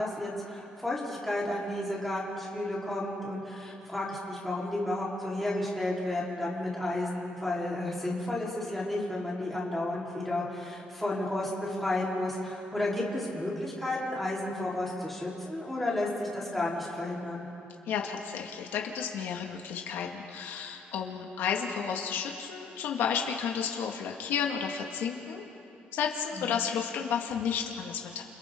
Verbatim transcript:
dass jetzt Feuchtigkeit an diese Gartenspüle kommt und frage ich mich, warum die überhaupt so hergestellt werden dann mit Eisen, weil äh, sinnvoll ist es ja nicht, wenn man die andauernd wieder von Rost befreien muss. Oder gibt es Möglichkeiten, Eisen vor Rost zu schützen oder lässt sich das gar nicht verhindern? Ja, tatsächlich. Da gibt es mehrere Möglichkeiten. Um Eisen vor Rost zu schützen, zum Beispiel könntest du auf Lackieren oder Verzinken setzen, sodass Luft und Wasser nicht an das Metall